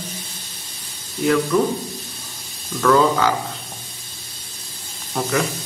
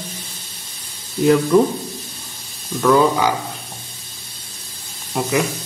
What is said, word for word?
you have to draw arc. Okay.